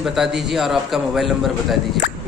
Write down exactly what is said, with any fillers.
बता दीजिए और आपका मोबाइल नंबर बता दीजिए।